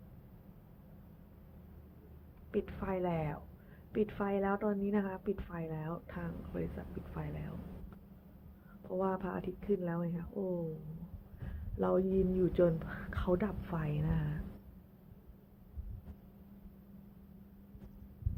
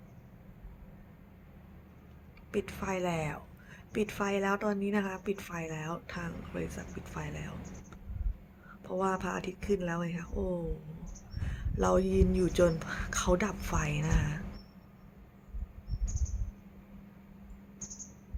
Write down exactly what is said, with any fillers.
ปิดไฟแล้วปิดไฟแล้วตอนนี้นะคะปิดไฟแล้วทางบริษัทปิดไฟแล้วเพราะว่าพระอาทิตย์ขึ้นแล้วไงคะโอ้เรายืนอยู่จนเขาดับไฟนะคะ